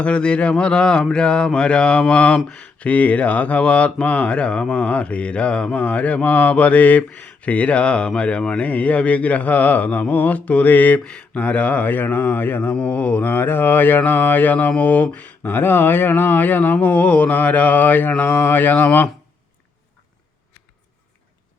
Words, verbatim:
ഹൃദി രമ രാം രാമ രാമാം ശ്രീരാഘവാത്മാ രാമ ശ്രീരാമ രമാപദേ ശ്രീരാമരമണീയ വിഗ്രഹ നമോസ്തുതേ നാരായണായ നമോ നാരായണായ നമോ നാരായണായ നമോ നാരായണായ നമഃ.